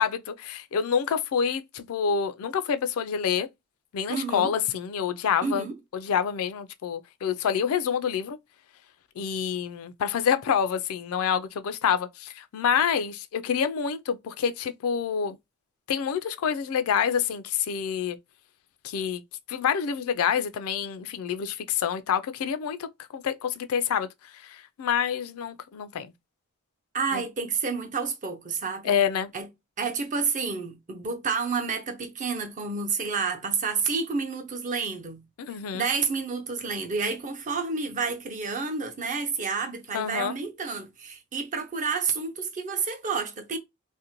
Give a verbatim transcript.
hábito. Eu nunca fui, tipo, nunca fui a pessoa de ler, nem na escola, Uhum, assim, eu odiava, uhum, odiava mesmo, tipo, eu só li o resumo do livro e pra fazer a prova, assim, não é algo que eu gostava. Mas eu queria muito, porque, tipo, tem muitas coisas legais, assim, que se que, que tem vários livros legais e também, enfim, livros de ficção e tal, que eu queria muito conte- conseguir ter esse hábito, mas não, não tem. Ai, tem que ser muito aos poucos, sabe? É, né? É, é tipo assim, botar uma meta pequena, como, sei lá, passar cinco minutos lendo, Uhum, dez minutos lendo. E aí, conforme vai criando, né, esse hábito, aí vai aham. aumentando. E procurar assuntos que você gosta. Tem